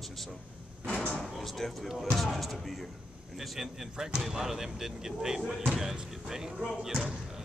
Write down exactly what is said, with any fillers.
And so uh, it's definitely a blessing just to be here. And, and, and frankly, a lot of them didn't get paid what you guys get paid. You know, uh,